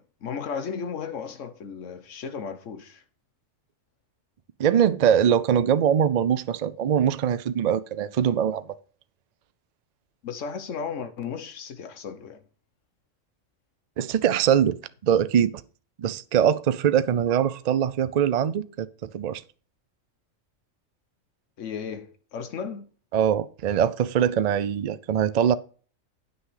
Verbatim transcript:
ما هم كانوا عايزين يجيبوا مهاجم اصلا في ال- في الشتاء، ما عرفوش. يا ابني انت لو كانوا جابوا عمر مرموش مثلا، عمر مرموش كان هيفيدهم قوي، كان هيفيدهم قوي عامة. بس انا حاسس ان هو مرموش في السيتي احسن له يعني. السيتي احسن له ده اكيد، بس كأكتر فرقة كان هيعرف يطلع فيها كل اللي عنده كانت هتبقى ارسنال. ايه ايه ارسنال. اه يعني اكتر فرقة كان هي... كان هيطلع